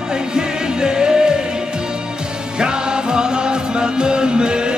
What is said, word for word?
Kavalat med nummer